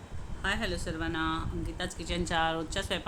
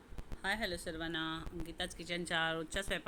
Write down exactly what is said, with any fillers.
hi hello सर्वांना, अंकिताज किचनच्या रोजच्या स्वयंपाक